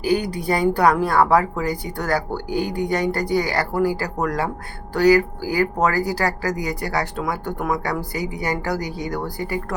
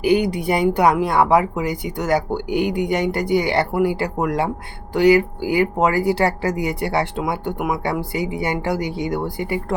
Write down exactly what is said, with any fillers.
এই ডিজাইন তো আমি আবার করেছি। তো দেখো এই ডিজাইনটা যে এখন এটা করলাম, তো এর এর পরে যেটা একটা দিয়েছে কাস্টমার, তো তোমাকে আমি সেই ডিজাইনটাও দেখিয়ে দেবো, সেটা একটু